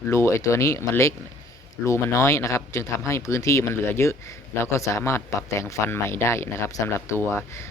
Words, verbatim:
รูไอตัวนี้มันเล็กรูมันน้อยนะครับจึงทำให้พื้นที่มันเหลือเยอะแล้วก็สามารถปรับแต่งฟันใหม่ได้นะครับสำหรับตัว